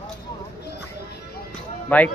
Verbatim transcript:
भाई